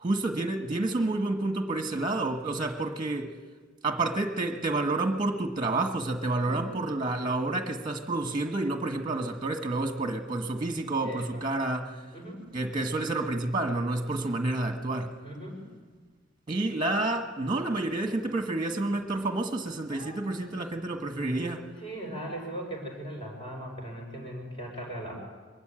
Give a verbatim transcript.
Justo, tiene- tienes un muy buen punto por ese lado, o sea, porque aparte te, te valoran por tu trabajo, o sea, te valoran por la, la obra que estás produciendo y no, por ejemplo, a los actores que luego es por, el, por su físico, por su cara, Ujú, que, que suele ser lo principal, ¿no? No es por su manera de actuar. ujú. Y la, no, la mayoría de gente preferiría ser un actor famoso, sesenta y siete por ciento de la gente lo preferiría. Sí, dale, es algo que prefieren la fama, pero no entienden qué acarrea la